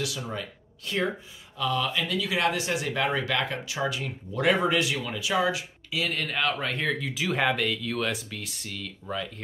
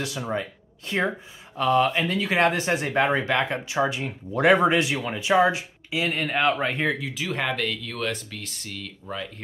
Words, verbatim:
This one right here. Uh, and then you can have this as a battery backup charging whatever it is you want to charge. In and out right here. You do have a U S B C right here.